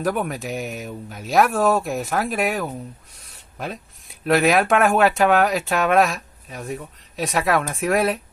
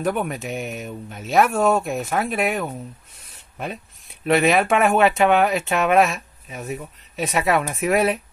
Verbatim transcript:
pues meter un aliado, que es sangre, un ¿vale? Lo ideal para jugar esta, esta baraja, ya os digo, es sacar una Cibeles,